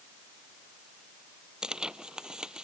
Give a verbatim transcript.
(no speech)